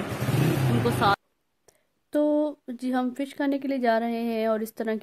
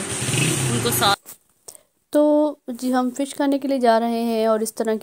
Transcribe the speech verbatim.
उनको साथ। तो जी हम फ़िश खाने के लिए जा रहे हैं और इस तरह